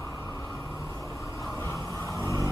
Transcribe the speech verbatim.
(no speech)